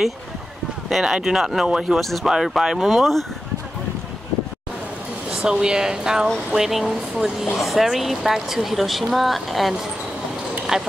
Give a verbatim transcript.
then I do not know what he was inspired by. Momo. So we are now waiting for the ferry back to Hiroshima, and I